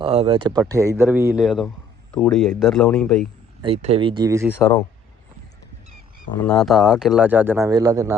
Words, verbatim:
ਆ ਵਿੱਚ ਪੱਠੇ ਇੱਧਰ ਵੀ ਲਿਆ ਦੋ, ਤੂੜੀ ਇੱਧਰ ਲਾਉਣੀ ਪਈ, ਇੱਥੇ ਵੀ ਜੀ ਵੀ ਸੀ ਸਰੋਂ। ਹੁਣ ਨਾ ਤਾਂ ਆਹ ਕਿੱਲਾ ਚੱਜ ਨਾਲ ਵਿਹਲਾ ਤੇ ਨਾ